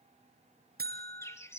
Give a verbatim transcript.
(no speech)